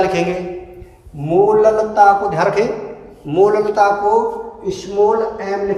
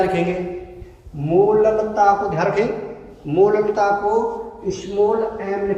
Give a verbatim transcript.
लिखेंगे मोललता को ध्यान रखें, मोललता को स्मॉल एम